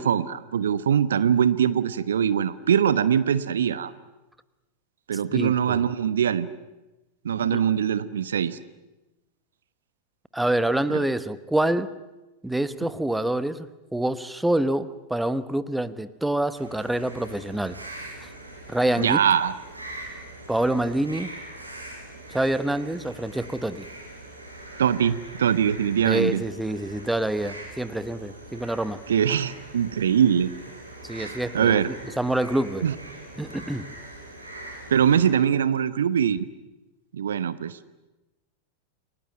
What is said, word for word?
Buffon, porque Buffon también buen tiempo que se quedó. Y bueno, Pirlo también pensaría, pero Pirlo sí, no ganó un mundial. No ganó el mundial del dos mil seis. A ver, hablando de eso, ¿cuál de estos jugadores jugó solo para un club durante toda su carrera profesional? ¿Ryan Giggs, Paolo Maldini, Xavi Hernández o Francesco Totti? Totti, Totti, definitivamente. Sí, sí, sí, sí, toda la vida. Siempre, siempre. Siempre en la Roma. Qué increíble. Sí, así es. A ver. Es amor al club, pues. Pero Messi también era amor al club y, y bueno, pues.